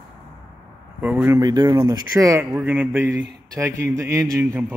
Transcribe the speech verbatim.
what we're going to be doing on this truck, we're going to be taking the engine component